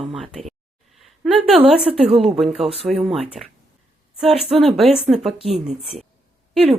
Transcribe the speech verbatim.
матері. Не вдалася ти, голубонька, у свою матір. Царство небесне, покійниці. І